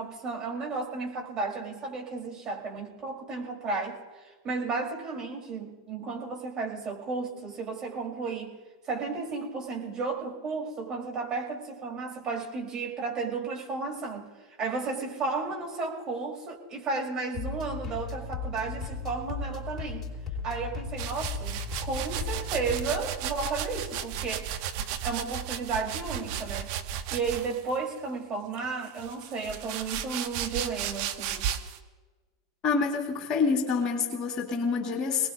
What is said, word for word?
opção, é um negócio da minha faculdade, eu nem sabia que existia até muito pouco tempo atrás, mas basicamente, enquanto você faz o seu curso, se você concluir setenta e cinco por cento de outro curso, quando você está perto de se formar, você pode pedir para ter dupla de formação. Aí você se forma no seu curso e faz mais um ano da outra faculdade e se forma nela também. Aí eu pensei, nossa, com certeza vou fazer isso, porque é uma oportunidade única, né? E aí depois que eu me formar, eu não sei, eu tô muito num dilema, assim. Ah, mas eu fico feliz, pelo menos, que você tem uma direção